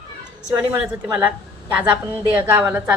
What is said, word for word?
शिवानी म्हणत होती मला की आज आपण दे गावाला चाल